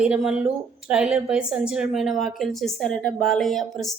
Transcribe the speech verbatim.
Veeramallu trailer పై సంచలనమైన వ్యాఖ్యలు చేశారట బాలయ్య. ప్రస్తుతం